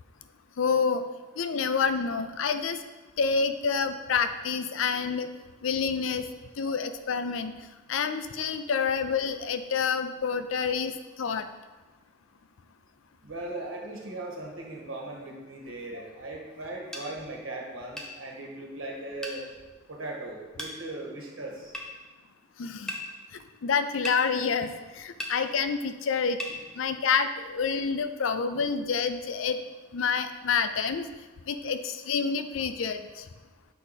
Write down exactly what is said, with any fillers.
Oh, you never know. I just take uh, practice and willingness to experiment. I am still terrible at uh, pottery's thought. Well, at least you have something in common with me there. I tried drawing my cat once and it looked like a potato with uh, whiskers. That's hilarious. I can picture it. My cat will probably judge at my, my attempts with extremely prejudged.